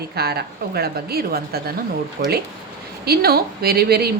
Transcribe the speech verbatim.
ಖಾರ ಅವುಗಳ ಬಗ್ಗೆ ಇರುವಂಥದ್ದನ್ನು ನೋಡ್ಕೊಳ್ಳಿ. ಇನ್ನು ವೆರಿ ವೆರಿ